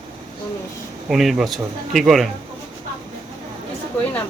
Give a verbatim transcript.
উনিশ বছর। কি করেন? কিছু করি না,